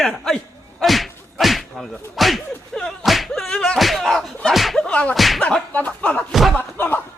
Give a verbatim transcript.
এই এই এই হামজা এই বাবা বাবা বাবা বাবা বাবা